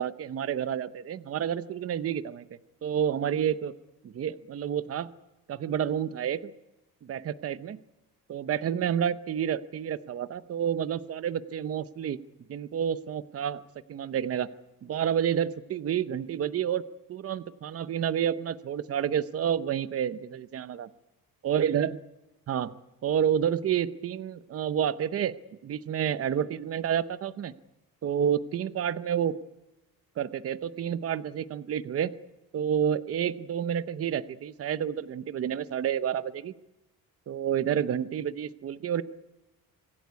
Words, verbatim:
के हमारे घर आ जाते थे। हमारा घर स्कूल के नज़दीक ही था वहीं पे। तो हमारी एक घे मतलब वो था, काफ़ी बड़ा रूम था, एक बैठक टाइप में। तो बैठक में हमारा टीवी रख टीवी रखा हुआ था। तो मतलब सारे बच्चे मोस्टली जिनको शौक था शक्तिमान देखने का, बारह बजे इधर छुट्टी हुई, घंटी बजी और तुरंत खाना पीना भी अपना छोड़ छाड़ के सब वहीं पे जैसे जैसे आना था। और इधर, हाँ, और उधर उसकी तीन अ, वो आते थे, बीच में एडवर्टीजमेंट आ जाता था उसमें। तो तीन पार्ट में वो करते थे। तो तीन पार्ट जैसे कंप्लीट हुए तो एक दो मिनट ही रहती थी शायद उधर घंटी बजने में, साढ़े बारह बजे की। तो इधर घंटी बजी स्कूल की और